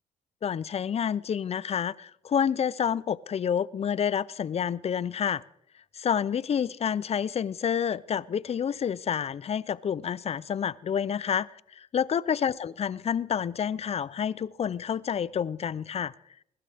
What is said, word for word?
ก่อนใช้งานจริงนะคะควรจะซ้อมอบพยพเมื่อได้รับสัญญาณเตือนค่ะสอนวิธีการใช้เซ็นเซอร์กับวิทยุสื่อสารให้กับกลุ่มอาสาสมัครด้วยนะคะแล้วก็ประชาสัมพันธ์ขั้นตอนแจ้งข่าวให้ทุกคนเข้าใจตรงกันค่ะ